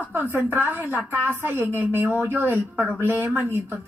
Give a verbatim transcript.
concentradas en la casa y en el meollo del problema, ni entonces